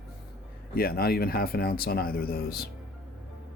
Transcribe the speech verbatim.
Yeah, not even half an ounce on either of those.